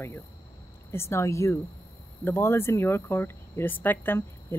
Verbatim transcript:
you. It's now you. The ball is in your court. You respect them. You